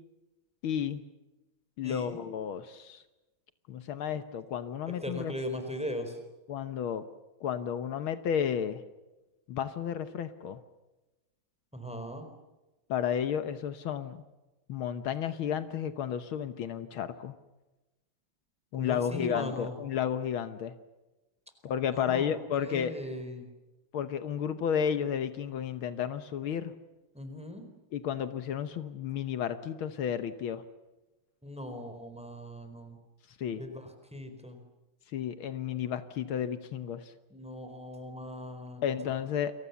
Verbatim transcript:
Y Y los, ¿cómo se llama esto? Cuando uno mete un ref- esternocleidomastoideos. cuando, cuando uno mete vasos de refresco, Ajá. para ellos esos son montañas gigantes que cuando suben tiene un charco, un ¿Cómo lago así, gigante, un mano? lago gigante. Porque para Ah, ellos, ok. porque, porque un grupo de ellos de vikingos intentaron subir Ujú. y cuando pusieron sus mini barquitos se derritió. No, mano. El Sí, vasquito. sí, el mini vasquito de vikingos. No, mano. Entonces,